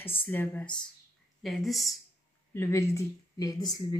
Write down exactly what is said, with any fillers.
حس لاباس. العدس البلدي، العدس البلدي.